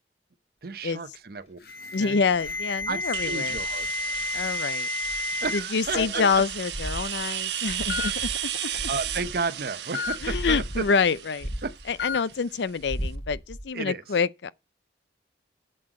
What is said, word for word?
There's It's sharks in that water, okay? yeah, yeah, I've not seen everywhere. Jaws. Alright. Did you see Jaws with your own eyes? Uh, thank God, no. Right, right. I I know it's intimidating, but just even It a is. quick